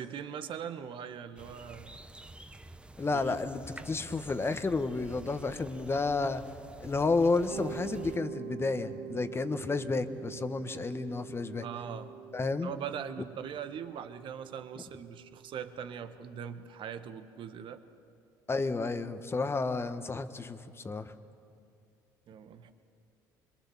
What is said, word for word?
مثلا وهي اللي هو لا لا اللي بتكتشفه في الاخر وبيوضحوا في الاخر ان ده اللي هو هو لسه محاسب، دي كانت البدايه زي كانه فلاش باك، بس هما مش قايلين ان هو فلاش باك. اه فاهم؟ هو بدأ بالطريقة دي وبعد كده مثلا وصل بالشخصية التانية في قدام في حياته بالجزء ده. ايوه ايوه بصراحه انصحك تشوفه بصراحه.